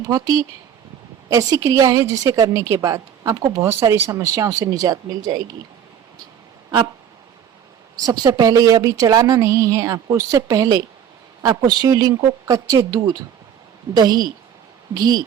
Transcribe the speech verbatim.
बहुत ही ऐसी क्रिया है जिसे करने के बाद आपको बहुत सारी समस्याओं से निजात मिल जाएगी। आप सबसे पहले ये अभी चढ़ाना नहीं है आपको, उससे पहले आपको शिवलिंग को कच्चे दूध, दही, घी